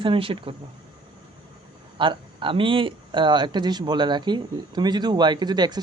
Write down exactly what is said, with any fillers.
Differentiate করব। আর আমি একটা জিনিস বলে রাখি, তুমি যদি ওয়াইকে যদি এক্সের